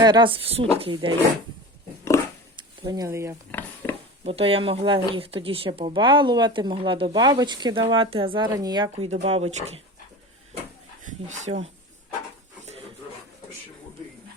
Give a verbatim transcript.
Раз в сутки йде. Поняли як? Бо то я могла їх тоді ще побалувати, могла до бабочки давати, а зараз ніякої до бабочки. І все.